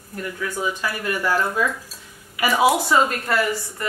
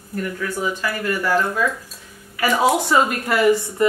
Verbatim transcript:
I'm going to drizzle a tiny bit of that over. And also because the